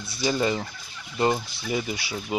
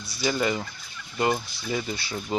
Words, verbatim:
сделаю до следующего года.